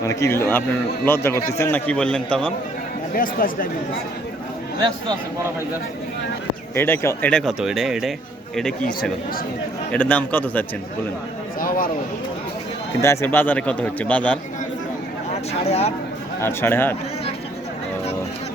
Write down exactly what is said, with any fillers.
মানে কি আপনি লজ্জা করতেছেন না কি বললেন তখন? ব্যস্ত আছে তাই বলতেছি। ব্যস্ত আছে বড় ভাই ব্যস্ত। এটা এটা কত? এটা এটা এটা কি ছাগল? এটার দাম কত চাচ্ছেন বলেন? কিন্তু আজকে বাজারে কত হচ্ছে বাজার? আট সাড়ে আট। আট সাড়ে আট। ও